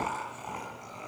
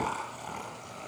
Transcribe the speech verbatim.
(no speech)